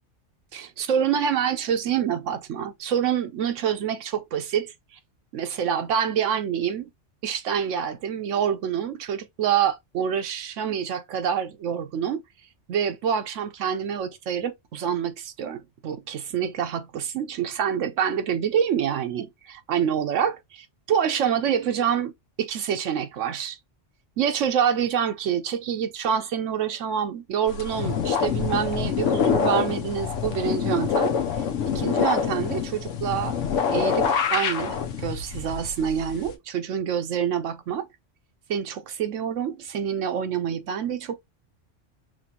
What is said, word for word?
Sorunu hemen çözeyim mi Fatma? Sorunu çözmek çok basit. Mesela ben bir anneyim, işten geldim, yorgunum, çocukla uğraşamayacak kadar yorgunum ve bu akşam kendime vakit ayırıp uzanmak istiyorum. Bu kesinlikle haklısın çünkü sen de ben de bir bireyim yani anne olarak. Bu aşamada yapacağım iki seçenek var. Ya çocuğa diyeceğim ki çekil git şu an seninle uğraşamam, yorgunum, işte bilmem neye bir huzur vermediniz. Bu birinci yöntem. İkinci yöntem de çocukla eğilip aynı göz hizasına gelmek, çocuğun gözlerine bakmak. Seni çok seviyorum, seninle oynamayı ben de çok